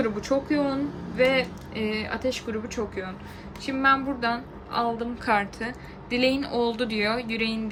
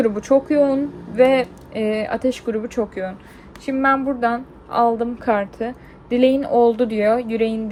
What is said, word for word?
grubu çok yoğun ve e, ateş grubu çok yoğun. Şimdi ben buradan aldım kartı. Dileğin oldu diyor. Yüreğin